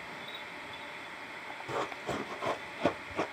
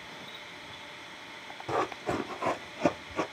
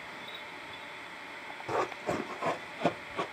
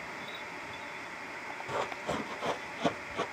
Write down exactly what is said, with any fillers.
(no speech)